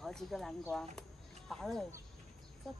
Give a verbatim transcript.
好几个南瓜，大了。